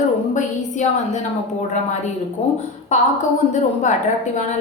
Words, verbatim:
ரொம்ப ஈஸியாக வந்து நம்ம போடுற மாதிரி இருக்கும். பார்க்கவும் வந்து ரொம்ப அட்ராக்டிவான